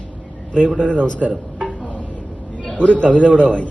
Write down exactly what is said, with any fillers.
പ്രിയപ്പെട്ടവരെ നമസ്കാരം. ഒരു കവിത ഇവിടെ വായിക്കും.